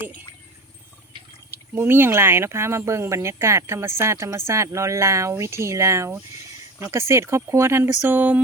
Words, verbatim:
บุมีอย่างไรเนาะพามาเบิ่งบรรยากาศธรรมชาติธรรมชาตินอนลาววิธีลาวเนาะเกษตรครอบครัวท่านผู้ชม